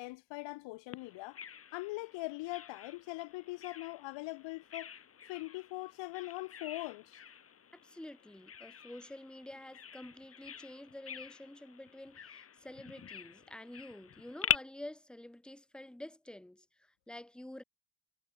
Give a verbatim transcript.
intensified on social media. Unlike earlier times, celebrities are now available for twenty-four seven on phones. Absolutely. Uh, social media has completely changed the relationship between celebrities and youth. You know, earlier celebrities felt distant, like you